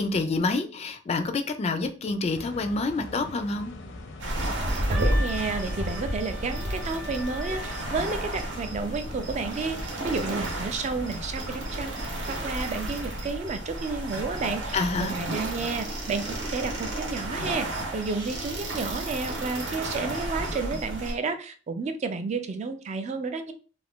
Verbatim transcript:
Kiên trì gì mấy, bạn có biết cách nào giúp kiên trì thói quen mới mà tốt hơn không? Có nha, vậy thì bạn có thể là gắn cái thói quen mới á, với mấy cái đặc hoạt động quen thuộc của bạn đi. Ví dụ như là thở sâu nè, sau khi đánh răng, hoặc là bạn ghi nhật ký mà trước khi đi ngủ á bạn. À há, Còn ngoài ra nha, bạn cũng có thể đặt mục tiêu nhỏ ha, rồi dùng ghi chú nhắc nhở nè, hoặc là chia sẻ mấy cái quá trình với bạn bè đó, cũng giúp cho bạn duy trì lâu dài hơn nữa đó nha.